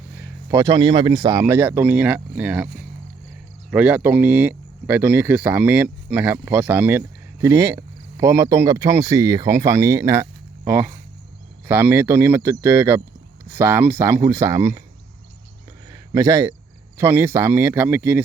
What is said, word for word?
พอช่องนี้มาเป็นสามระยะตรงนี้นะเนี่ยครับระยะตรงนี้ไปตรงนี้คือสามเมตรนะครับพอสามเมตรทีนี้พอมาตรงกับช่องสี่ของฝั่งนี้นะฮะอ๋อสามเมตรตรงนี้มันจะเจอกับสาม สามคูณสามไม่ใช่ช่องนี้สามเมตรครับเมื่อกี้นี่